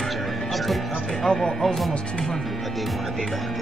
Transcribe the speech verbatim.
I, put, I, put, I, was, I was almost two hundred. I did one. I did one.